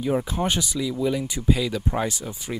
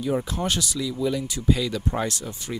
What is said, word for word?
you are consciously willing to pay the price of freedom.